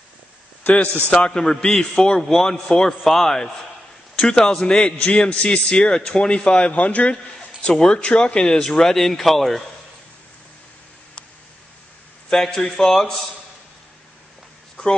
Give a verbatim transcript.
This is stock number B four one four five. two thousand eight G M C Sierra twenty-five hundred. It's a work truck and it is red in color. Factory fogs.